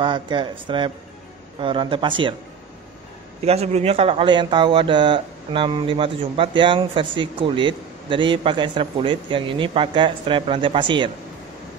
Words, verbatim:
pakai strap uh, rantai pasir. Jika sebelumnya kalau kalian tahu ada enam lima tujuh empat yang versi kulit, jadi pakai strap kulit, yang ini pakai strap rantai pasir.